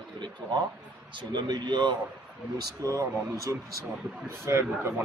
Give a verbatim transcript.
que l'électorat. Si on améliore nos scores dans nos zones qui sont un peu plus faibles, notamment